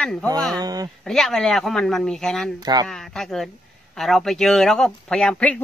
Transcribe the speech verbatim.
เพราะว่าระยะเวลาของมันมันมีแค่นั้นถ้าเกิดเราไปเจอเราก็พยายามพลิก